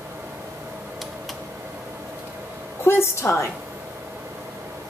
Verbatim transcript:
Quiz time.